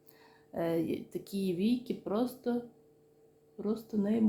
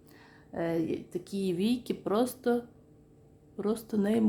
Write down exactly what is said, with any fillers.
Такі війки просто, просто неймовірні.